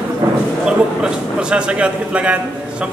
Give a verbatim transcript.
प्रमुख प्रशासकीय अधिकृत लगायत